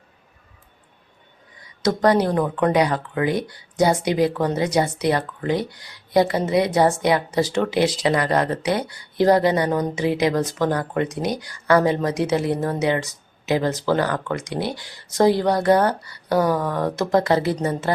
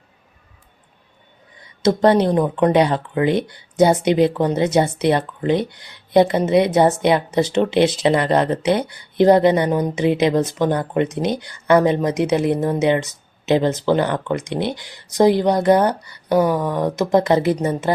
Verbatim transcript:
ತುಪ್ಪ ನೀವು ನೋಡಿಕೊಂಡೇ ಹಾಕ್ಕೊಳ್ಳಿ, ಜಾಸ್ತಿ ಬೇಕು ಅಂದರೆ ಜಾಸ್ತಿ ಹಾಕ್ಕೊಳ್ಳಿ, ಯಾಕಂದರೆ ಜಾಸ್ತಿ ಹಾಕಿದಷ್ಟು ಟೇಸ್ಟ್ ಚೆನ್ನಾಗಾಗುತ್ತೆ. ಇವಾಗ ನಾನು ಒಂದು ತ್ರೀ ಟೇಬಲ್ ಸ್ಪೂನ್ ಹಾಕ್ಕೊಳ್ತೀನಿ, ಆಮೇಲೆ ಮಧ್ಯದಲ್ಲಿ ಇನ್ನೊಂದು ಎರಡು ಟೇಬಲ್ ಸ್ಪೂನ್ ಹಾಕ್ಕೊಳ್ತೀನಿ. ಸೊ ಇವಾಗ ತುಪ್ಪ ಕರಗಿದ ನಂತರ